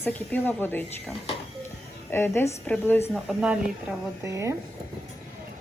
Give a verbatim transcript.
Закипіла водичка. Десь приблизно одна літра води.